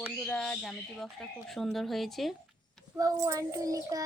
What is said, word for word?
বন্ধুরা জ্যামিতি বক্সটা খুব সুন্দর হয়েছে।